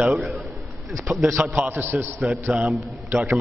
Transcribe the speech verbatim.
So, this hypothesis that um, Doctor